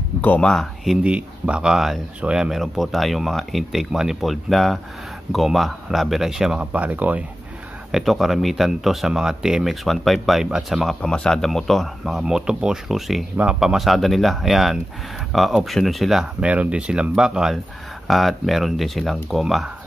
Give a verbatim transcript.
goma, hindi bakal. So ayan, meron po tayong mga intake manifold na goma, rubberized siya mga pare ko eh. Ito karamitan to sa mga T M X one fifty-five at sa mga pamasada motor, mga Motoposh, Rusi, mga pamasada nila. Ayan, uh, option sila. Meron din silang bakal at meron din silang goma.